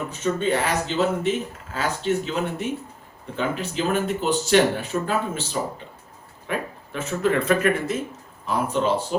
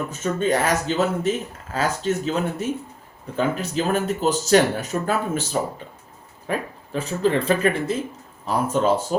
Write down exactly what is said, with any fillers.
should be as given in the as it is given in the the contents given in the question should not be missed out, right? That should be reflected in the answer also.